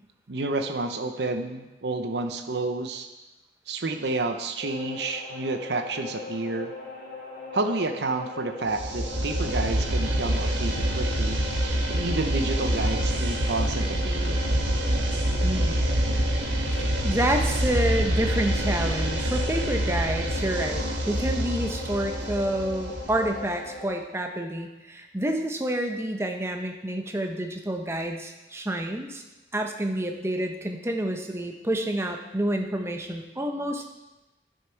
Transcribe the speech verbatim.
New restaurants open, old ones close, street layouts change, new attractions appear. How do we account for the fact that paper guides can become outdated quickly, and even digital guides need constant updating? That's a different challenge. For paper guides, you're right. They can be historical artifacts quite rapidly. This is where the dynamic nature of digital guides shines. Apps can be updated continuously, pushing out new information almost